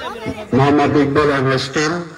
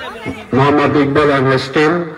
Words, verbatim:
मोहम्मद इकबाल और मुस्लिम